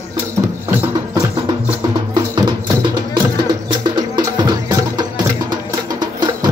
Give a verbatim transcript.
(no speech)